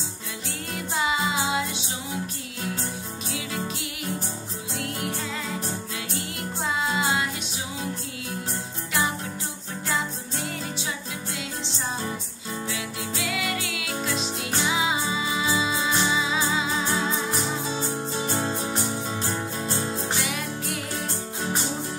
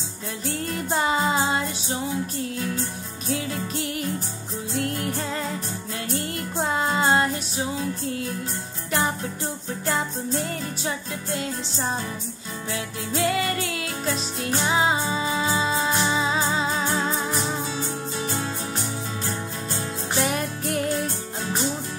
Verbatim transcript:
गली बारिशों की खिड़की खुली है, नई ख्वाहिशों की टाप टूप टाप मेरी छत पे निशान बहती मेरी कश्तियाँ।